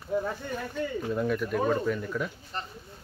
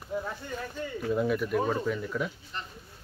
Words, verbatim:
ఈ విధంగా అయితే దిగబడిపోయింది ఇక్కడ.